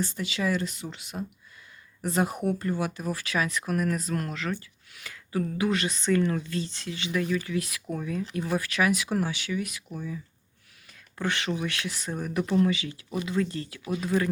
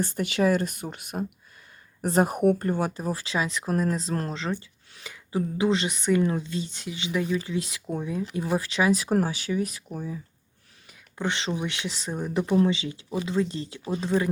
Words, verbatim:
вистачає ресурсу. Захоплювати Вовчанськ вони не зможуть. Тут дуже сильну відсіч дають військові. І в Вовчанську наші військові. Прошу вищі сили, допоможіть, одведіть, одверніть.